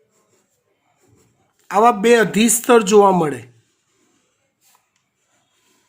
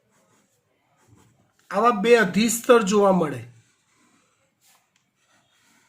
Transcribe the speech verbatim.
આવા બે અધિસ્તર જોવા મળે.